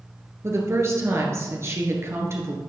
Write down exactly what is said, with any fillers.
For the first time since she had come to the